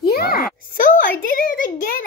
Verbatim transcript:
Yeah, so I did it again.